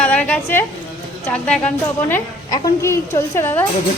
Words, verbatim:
দাদার কাছে চাকদা একান্ত ওপনে। এখন কি চলছে দাদা?